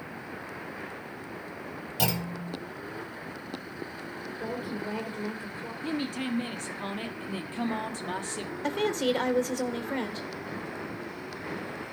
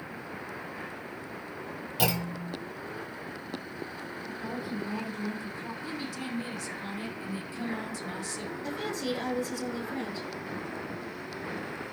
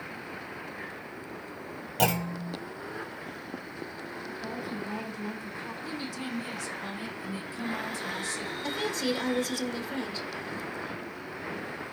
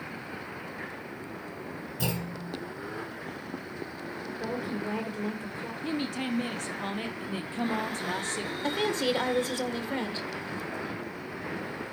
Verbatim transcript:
Give me ten minutes on it, and then come on to my suit. I fancied I was his only friend.